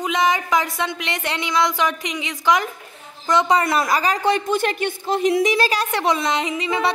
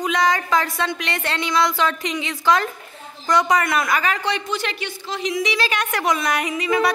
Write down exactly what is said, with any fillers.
Singular person place animals और thing is called proper noun. अगर कोई पूछे कि उसको हिंदी में कैसे बोलना है, हिंदी में